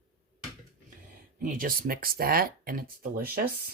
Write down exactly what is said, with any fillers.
And you just mix that, and it's delicious.